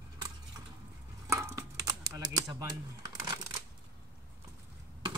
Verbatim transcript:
nakalagay sa van.